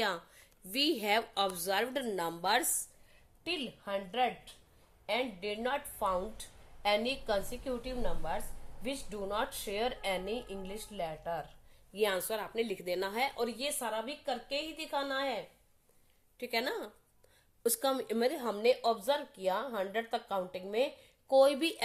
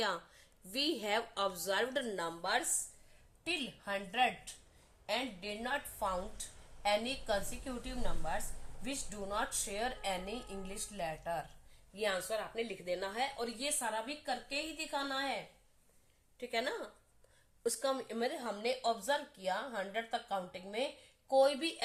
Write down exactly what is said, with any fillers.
We have observed numbers till hundred and did not found any consecutive numbers which do not share any English letter. ये answer आपने लिख देना है और ये सारा भी करके ही दिखाना है, ठीक है ना। उसका मेरे हमने ऑब्जर्व किया हंड्रेड तक काउंटिंग में कोई भी